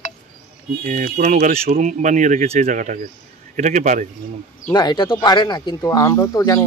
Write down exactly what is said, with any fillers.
পুরানো গাড়ির শোরুম বানিয়ে রেখেছে এই জায়গাটাকে, এটা কি পারে? না, এটা তো পারে না, কিন্তু আমরা তো জানি